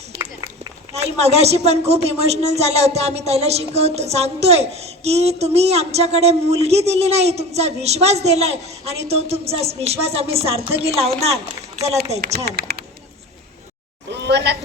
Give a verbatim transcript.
ताई मगाशी पण खूप इमोशनल झाल्या होत्या. आम्ही ताईला शिकवतो सांगतोय की तुम्ही आमच्याकडे मुलगी दिली नाही, तुमचा विश्वास दिलाय आणि तो तुमचा विश्वास आम्ही सार्थकी लावणार. चला ताई छान. मला